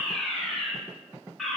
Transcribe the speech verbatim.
(no speech)